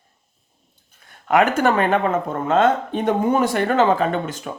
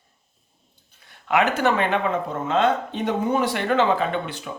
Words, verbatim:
அடுத்து நம்ம என்ன பண்ண போகிறோம்னா இந்த மூணு சைடும் நம்ம கண்டுபிடிச்சிட்டோம்.